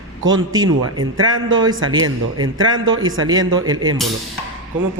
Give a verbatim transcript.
Continúa entrando y saliendo, entrando y saliendo el émbolo. ¿Cómo